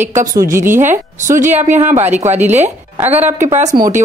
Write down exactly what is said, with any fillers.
एक कप सूजी ली है। सूजी आप यहाँ बारीक वाली ले, अगर आपके पास मोटी